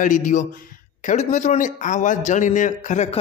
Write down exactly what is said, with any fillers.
લીધો। ખેડૂત મિત્રોની આ વાત જાણીને ખરેખર